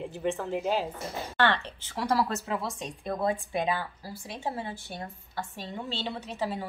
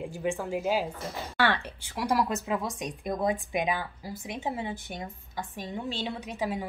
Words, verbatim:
A diversão dele é essa. Ah, deixa eu contar uma coisa pra vocês. Eu gosto de esperar uns trinta minutinhos, assim, no mínimo trinta minutos.